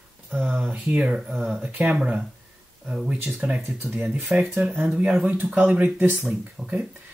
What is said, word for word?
uh, here uh, a camera uh, which is connected to the end effector, and we are going to calibrate this link. Okay,